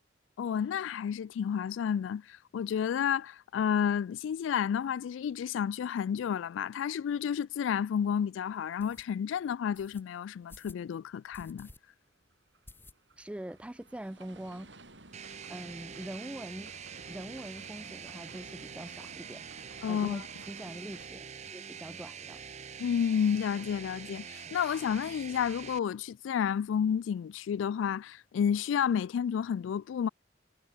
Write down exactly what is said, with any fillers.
哦，那还是挺划算的。我觉得，呃，新西兰的话，其实一直想去很久了嘛。它是不是就是自然风光比较好，然后城镇的话就是没有什么特别多可看的？是它是自然风光，嗯，人文人文风景的话就是比较少一点，嗯，因为哦，新西兰的历史是比较短的。嗯，了解了解。那我想问一下，如果我去自然风景区的话，嗯，需要每天走很多步吗？